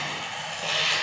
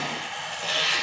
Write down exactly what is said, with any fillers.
(no speech)